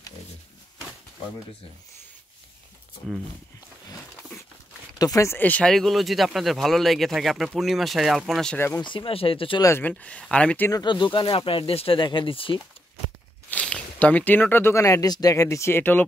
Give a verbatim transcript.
তো फ्रेंड्स এই শাড়িগুলো যদি আপনাদের ভালো লেগে থাকে আপনার পূর্ণিমা শাড়ি আলপনা শাড়ি এবং সীমা শাড়িতে চলে আসবেন আর আমি তিনটা দোকানে আপনার অ্যাড্রেসটা দেখাই দিচ্ছি তো আমি তিনটা দোকানে অ্যাড্রেস দেখাই দিচ্ছি এটা হলো